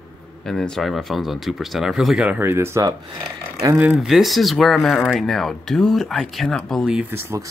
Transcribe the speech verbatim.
And then, sorry, my phone's on two percent. I really gotta hurry this up. And then this is where I'm at right now. Dude, I cannot believe this looks